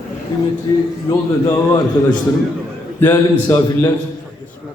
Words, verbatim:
Kıymetli yol ve dava arkadaşlarım, değerli misafirler,